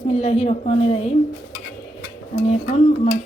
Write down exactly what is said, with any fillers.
বিসমিল্লাহির রহমানির রহিম। আমি এখন মাংস